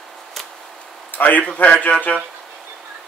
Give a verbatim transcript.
Are you prepared, Jojo?